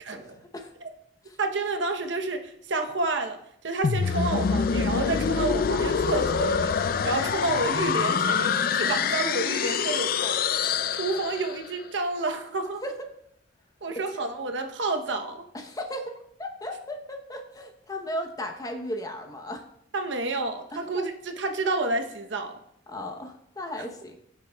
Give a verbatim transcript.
他真的当时就是吓坏了，就他先冲到我房间，然后再冲到我房间厕所，然后冲到我的浴帘前面，就把在我的浴帘前有厨房有一只蟑螂。我说好了，我在泡澡。他没有打开浴帘吗？他没有，他估计就他知道我在洗澡。哦，那还行。